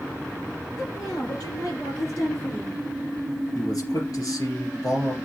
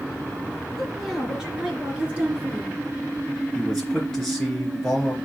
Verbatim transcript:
Look now what your night walk has done for you. He was quick to see vulnerable